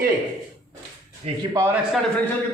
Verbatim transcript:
ए ए की power x का differential